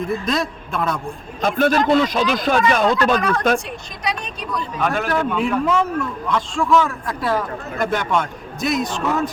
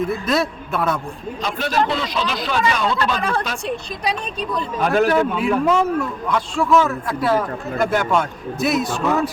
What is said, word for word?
বিরুদ্ধে দাঁড়াবো। আপনাদের কোনো সদস্য আজকে আহত বা গ্রেফতার, সেটা নিয়ে কি বলবেন? নির্মম হাস্যকর একটা ব্যাপার যে ইসকন